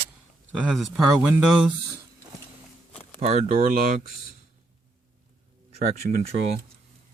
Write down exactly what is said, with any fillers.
So it has its power windows, power door locks, traction control.